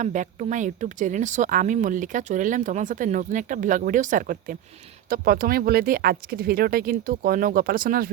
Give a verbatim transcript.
Back to my YouTube channel. So আমি মল্লিকা চলে এলাম তোমার সাথে নতুন একটা ব্লগ ভিডিও শেয়ার করতে। তো প্রথমেই বলে দিই আজকের ভিডিওটা কিন্তু কোনো গোপাল সোনার